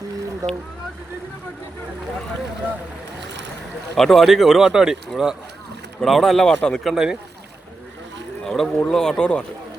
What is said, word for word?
പാട്ട് പാടി, ഒരു പാട്ട് പാടി. ഇവിടെ ഇവിടെ അവിടെ അല്ല പാട്ടാ നിൽക്കണ്ടതിന്, അവിടെ കൂടുതൽ പാട്ടോട് പാട്ട്.